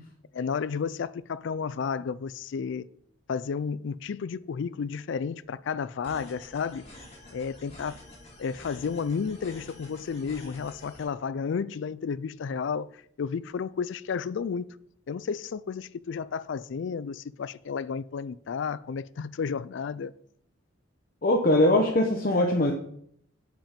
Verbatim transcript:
É, na hora de você aplicar para uma vaga, você fazer um, um tipo de currículo diferente para cada vaga, sabe? É, tentar é, fazer uma mini entrevista com você mesmo em relação àquela vaga antes da entrevista real. Eu vi que foram coisas que ajudam muito. Eu não sei se são coisas que tu já está fazendo, se tu acha que é legal implementar, como é que tá a tua jornada. Ô, cara, eu acho que essas são ótimas